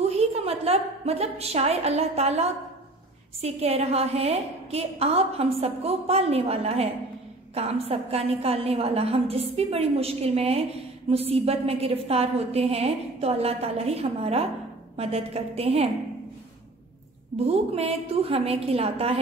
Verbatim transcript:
रूही का मतलब मतलब शायर अल्लाह ताला से कह रहा है कि आप हम सबको पालने वाला है, काम सबका निकालने वाला। हम जिस भी बड़ी मुश्किल में, मुसीबत में गिरफ्तार होते हैं तो अल्लाह ताला ही हमारा मदद करते हैं। भूख में तू हमें खिलाता है,